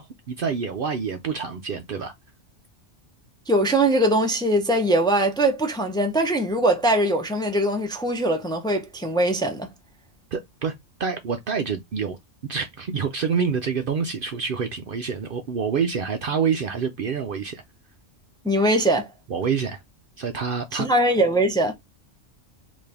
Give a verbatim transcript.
在野外也不常见，对吧？有生命这个东西在野外，对，不常见，但是你如果带着有生命的这个东西出去了，可能会挺危险的。对，不是带我带着有有生命的这个东西出去会挺危险的。我我危险还是他危险还是别人危险？你危险，我危险，所以他他其他人也危险。